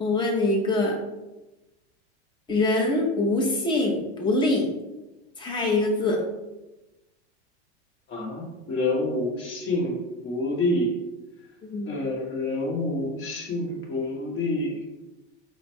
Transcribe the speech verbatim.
我问你一个，人无信不立，猜一个字。啊，人无信不立，嗯，呃，人无信不立，